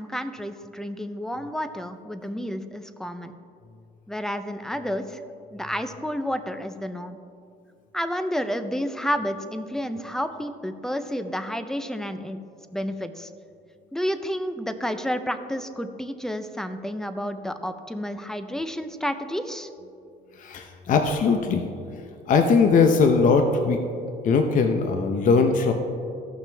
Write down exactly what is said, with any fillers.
countries, drinking warm water with the meals is common, whereas in others, the ice cold water is the norm. I wonder if these habits influence how people perceive the hydration and its benefits. Do you think the cultural practice could teach us something about the optimal hydration strategies? Absolutely. I think there's a lot we you know can uh, learn from